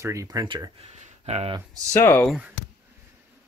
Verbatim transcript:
three D printer. Uh, so